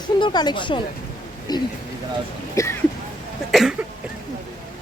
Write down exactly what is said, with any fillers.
সুন্দর কালেকশন।